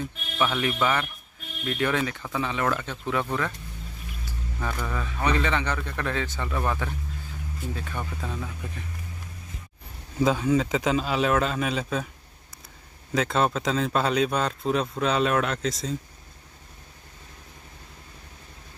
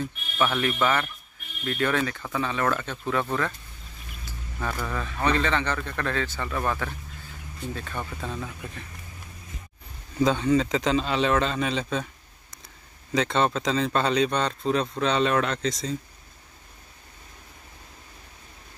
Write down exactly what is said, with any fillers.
पहली बार वीडियो रे देखा नाले ओड़ा के पूरा पूरा और हम गिले रंगा रे का ढेर साल बाद रे इन देखा पे तना पे के द नेते तन आले ओड़ा ने पे देखा पे तना पहली बार पूरा पूरा आले ओड़ा के से